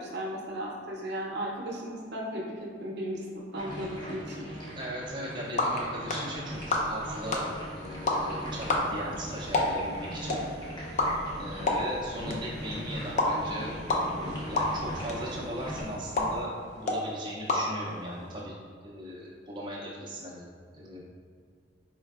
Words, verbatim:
Mesela stajyer arkadaşınızdan tebrik ettim birinci sınıftan bulabildiği için. Evet, evet. Ya, benim arkadaşım için çok fazla, eee, çaba diyen stajyerliğe girmek için. Eee, ve sonunda ekmeğini yiyen bence. Yani çok fazla çabalarsan aslında bulabileceğini düşünüyorum yani. Tabii, eee, bulamayabilirsin hani. Eee